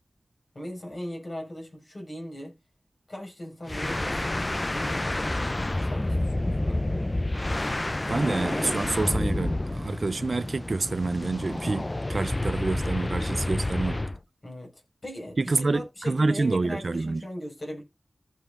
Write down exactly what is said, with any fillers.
Ama insan en yakın arkadaşım şu deyince karşı insan ne düşünüyorsun? Ben de yani şu an sorsan yakın arkadaşım erkek gösterim yani bence bir karşı bir tarafı göstermem, karşısı göstermem. Evet. Peki Ki fikri kızlar, rahat bir kızlar şekilde en için de o yakın geçerli arkadaşım bence. şu an gösterebilir.